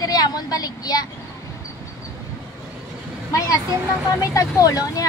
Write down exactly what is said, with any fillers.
Siriamon baligya. May asin lang kami tagpulo niya.